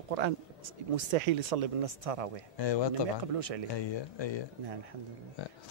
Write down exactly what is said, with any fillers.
القرآن مستحيل يصلي بالناس التراويح. ايوه طبعا ما يقبلوش عليه. ايوه ايوه نعم الحمد لله.